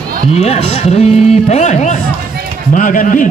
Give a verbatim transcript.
Yes, three points. Magandang